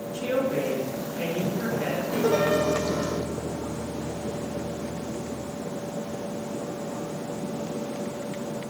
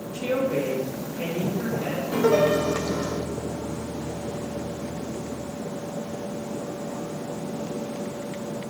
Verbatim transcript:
She obeyed, hanging her head.